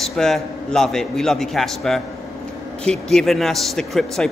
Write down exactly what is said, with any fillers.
Casper, love it. We love you, Casper. Keep giving us the crypto